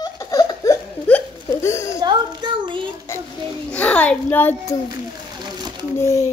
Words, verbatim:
Don't delete the video. I'm not deleting it.